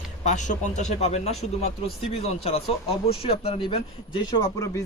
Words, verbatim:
পাঁচশো পঞ্চাশে পাবেন না, শুধুমাত্র সিবি লঞ্চার আছে। অবশ্যই আপনারা নেবেন যেসব আপুরা